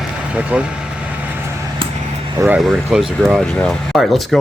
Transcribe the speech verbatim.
Can I close it? All right, we're gonna close the garage now. All right, let's go